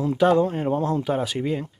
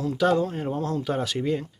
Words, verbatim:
juntado, eh, lo vamos a juntar así bien.